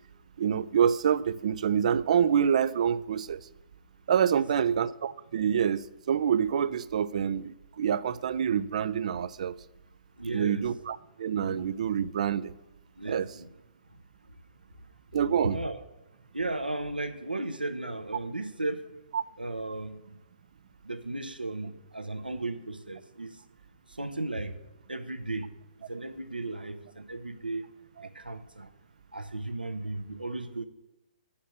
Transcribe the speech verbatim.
You know, your self definition is an ongoing lifelong process. That's why sometimes you can see somebody, yes, some people they call this stuff um we are constantly rebranding ourselves. You know, you do Yes. branding and you do rebranding. Yes. Yes. Yeah, go on. Uh, yeah, um, like what you said now, um, this self uh, definition as an ongoing process is something like everyday. It's an everyday life. It's an everyday encounter as a human being. We always go